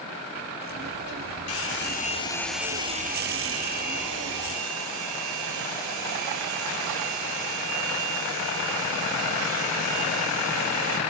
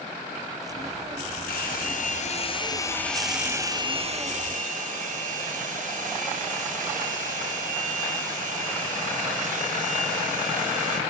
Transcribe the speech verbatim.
(no speech)